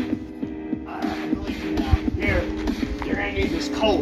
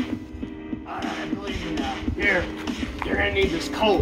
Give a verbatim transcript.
All right, I believe you now. Here, you're gonna need this coat.